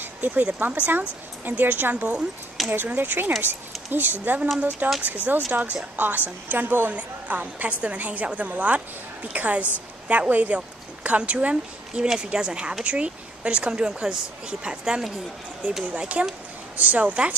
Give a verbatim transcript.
They play the Bumpus Hounds, and there's John Bolton, and there's one of their trainers. He's just loving on those dogs because those dogs are awesome. John Bolton um, pets them and hangs out with them a lot because that way they'll come to him even if he doesn't have a treat. They'll just come to him because he pets them and he they really like him. So that's